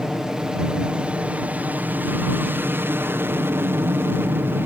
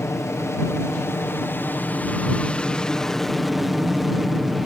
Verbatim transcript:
(no speech)